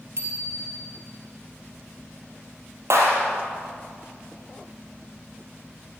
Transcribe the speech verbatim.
(no speech)